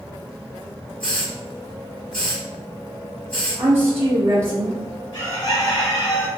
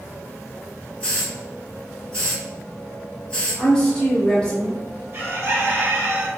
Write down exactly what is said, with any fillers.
I'm Stu Remsen.